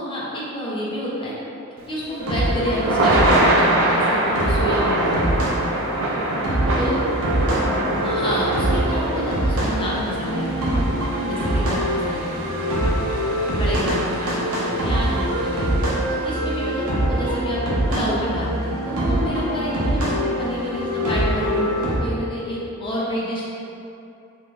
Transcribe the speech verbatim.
हाँ, एक ये भी होता है कि उसको वेज बिरयानी स्टाइल में बनाना होता है, जैसे कि सोयाबीन का। तो हाँ, उसमें क्या होता है, उसमें ज़्यादा मसाले होते हैं, जैसे कि गरम मसाले हो गए, बड़े गरम मसाले हो गए, प्याज़ हो गए। तो इसमें भी मतलब वो जैसे भी आप पुलाव में डालते हैं, तो वो मेरा मन है कि मैं इसमें पनीर-वनीर सब ऐड कर दूँ, तो कहीं न कहीं एक और नई डिश